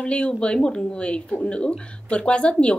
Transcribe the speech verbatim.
lưu với một người phụ nữ vượt qua rất nhiều